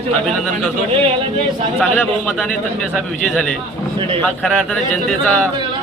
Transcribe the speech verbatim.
अभिनंदन करतो. चांगल्या बहुमताने तन्मय साहेब विजयी झाले. हा खऱ्या अर्थाने जनतेचा